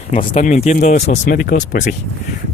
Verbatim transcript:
¿Nos están mintiendo esos médicos? Pues sí.